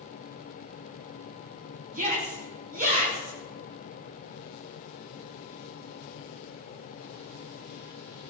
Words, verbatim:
Yes! Yes!